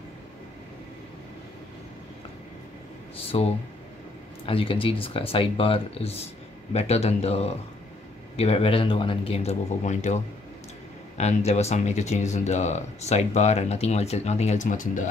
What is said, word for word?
So as you can see, this sidebar is better than the better than the one in Game Turbo four point oh, and there were some major changes in the sidebar and nothing else nothing else much in the